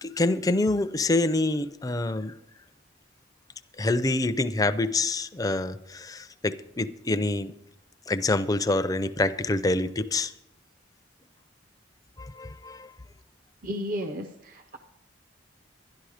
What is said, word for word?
Can can you say any um, healthy eating habits, uh, like with any examples or any practical daily tips? Yes,